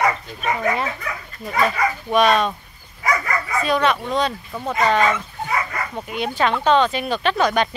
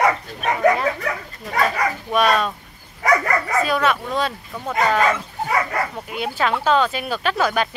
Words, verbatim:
Rồi nhá. Ngực đây. Wow. Siêu rộng luôn. Có một uh, một cái yếm trắng to trên ngực rất nổi bật.